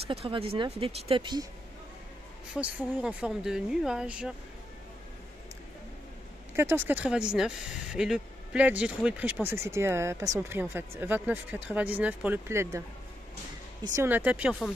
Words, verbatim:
quatre-vingt-dix-neuf, des petits tapis fausse fourrure en forme de nuage, quatorze quatre-vingt-dix-neuf. Et le plaid, j'ai trouvé le prix, je pensais que c'était euh, pas son prix en fait, vingt-neuf quatre-vingt-dix-neuf pour le plaid. Ici on a un tapis en forme